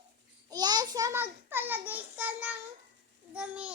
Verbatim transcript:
Yes, magpalagay ka ng damit.